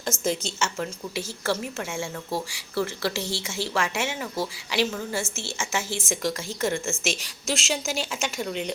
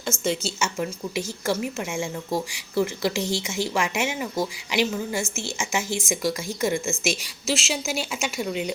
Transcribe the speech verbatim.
असतं की आपण कुठेही कमी पडायला नको, कुठेही काही वाटायला नको आणि म्हणूनच ती आता हे सगळं काही करत असते. दुष्यंतने आता ठरवलेलं